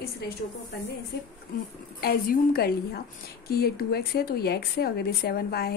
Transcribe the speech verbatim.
इस रेशो को अपन ने ऐसे एज्यूम कर लिया कि ये टू एक्स है तो ये एक्स है, अगर ये सेवन वाई है